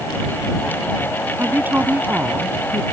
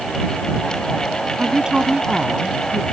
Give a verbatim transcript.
Have you told me all?